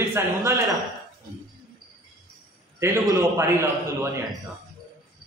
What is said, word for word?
ఉందా లేదా? తెలుగులో పరిలంతులు అని అంటాం.